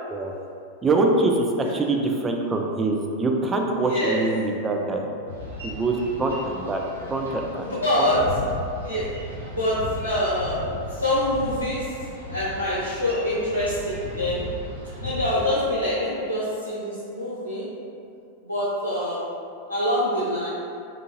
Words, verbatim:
Your own case is actually different from his. You can't watch a movie with that guy. He goes front and back, front and back, front and back. but uh, some movies I might show interest in them. Maybe I'll just be like, let me just see this movie, but um, along the line